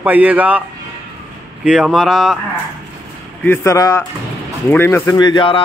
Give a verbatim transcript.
पाइएगा कि हमारा किस तरह बूढ़ी मशीन भी जा रहा